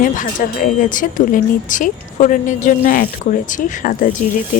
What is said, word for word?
ভাজা হয়ে গেছে, তুলে নিচ্ছি। ফোড়নের জন্য অ্যাড করেছি সাদা জিরে,